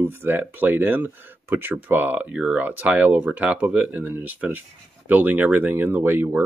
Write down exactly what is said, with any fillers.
move that plate in, put your uh, your uh, tile over top of it, and then just finish building everything in the way you were.